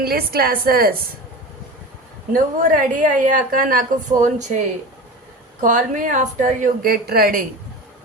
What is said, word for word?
English classes. నువ్వు ready అయ్యాక నాకు ఫోన్ చేయి. Call me after you get ready.